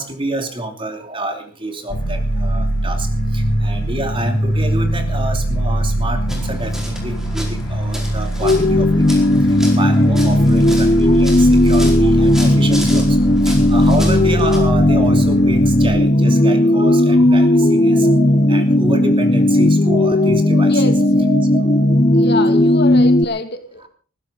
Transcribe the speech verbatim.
to be a stronger uh, in case of that uh, task. And yeah, I am totally agree with that. Uh, sm- uh, smart homes are definitely improving uh, the quality of living by offering convenience, security, and efficiency also. Uh, however, they are uh, they also brings challenges like cost and privacy risk and over dependencies to uh, these devices. Yes, yeah, you are right. Like